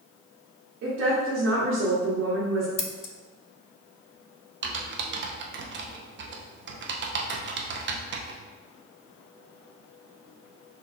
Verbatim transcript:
If death does not result, the woman who has